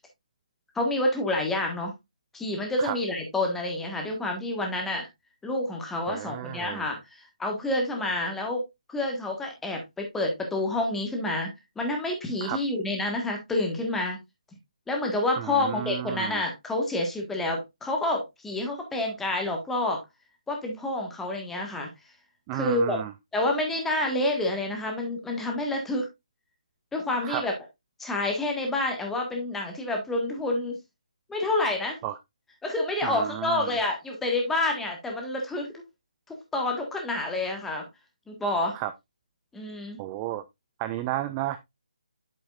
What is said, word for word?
เขามีวัตถุหลายอย่างเนาะ ผีมันก็จคะรับ มีหลายตน อะไรอย่างเงี้ยค่ะ ด้วยความที่วันนั้นน่ะ ลูกของเขาออะ สอง คนเนี้ยค่ะ า เอาเพื่อนเข้ามา แล้วเพื่อนเขาก็แอบไปเปิดประตูห้องนี้ขึ้นมา มันทำให้ผีทครัี่บ อยู่ในนั้นนะคะตื่นขึ้นมา แล้วเหมือนกับว่า อืพ่อของเด็กคนนั้นน่ะ ม เขาเสียชีวิตไปแล้ว เขาก็ ผีเขาก็แปลงกายหลอกล่อว่าเป็นพ่อของเขา อะไรอย่างเงี้ยค่ะ อืคือแบบ ม ๆ แต่ว่าไม่ได้หน้าเละหรืออะไรนะคะ มัน มันทำให้ระทึก ด้วยความทคี่รับ แบบฉายแค่ในบ้าน แอบว่าเป็นหนังที่แบบลงทุนไม่เท่าไรนะ โอ้ ก็คือไม่ได้อืออกข้างนอกเลยม อะ อยู่แต่ในบ้านเนี่ย แต่มันระทึกทุก ทุกตอนทุกขณะเลยอะค่ะ คุณปอ ครับ อืม โอ้โฮ อันนี้น่า น่า